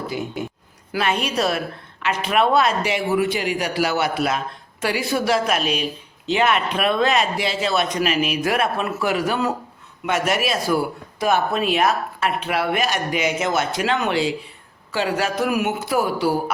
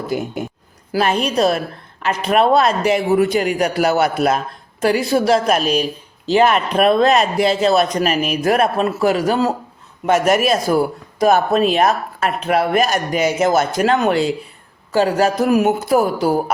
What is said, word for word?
होते. नाहीतर अठरावा अध्याय गुरुचरित्रातला वाचला तरीसुद्धा चालेल. या अठराव्या अध्यायाच्या वाचनाने जर आपण कर्ज बाजारी असो तर आपण या अठराव्या अध्यायाच्या वाचनामुळे कर्जातून मुक्त होतो.